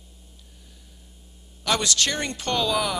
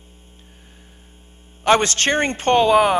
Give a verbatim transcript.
I was cheering Paul on